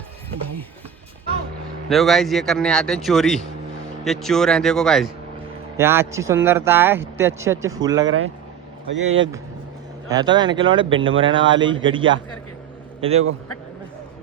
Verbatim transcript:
देखो गाइस ये करने आते हैं चोरी, ये चोर हैं। देखो गाइस यहाँ अच्छी सुंदरता है, इतने अच्छे अच्छे फूल लग रहे हैं। और ये ये है तो इनके लौड़े भिंड मुरैना वाले ही गड़िया। ये देखो